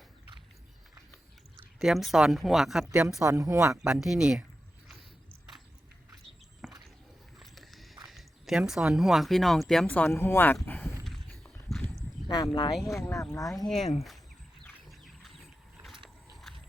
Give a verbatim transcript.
เตรียมสอนหัวครับเตรียมสอนหัวบันที่นี่เตรียมสอนหัวพี่น้องเตรียมสอนหัวน้ำไหลแห้งน้ำไหลแห้ง